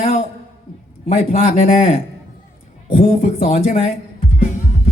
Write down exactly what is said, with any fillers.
แล้วไม่พลาดแน่ๆครูฝึกสอนใช่ไหม